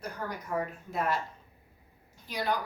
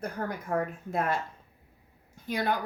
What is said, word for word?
the Hermit card that you're not